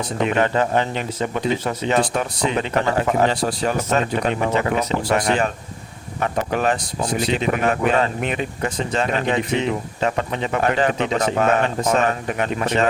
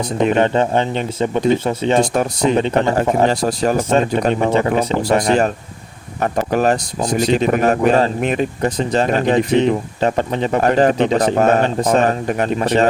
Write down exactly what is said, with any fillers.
keberadaan yang disebut tip sosial memberikan manfaat sosiolog menunjukkan bahwa kelompok sosial atau kelas memiliki perilaku yang mirip. Kesenjangan gaji dapat menyebabkan ketidakseimbangan besar dengan masyarakat.